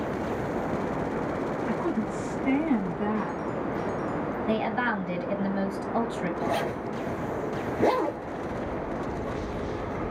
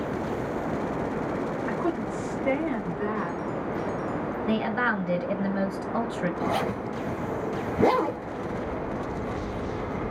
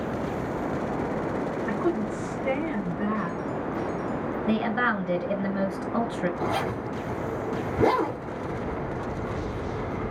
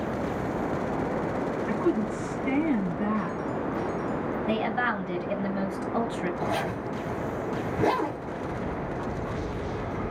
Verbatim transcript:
I couldn't stand that. They abounded in the most ultra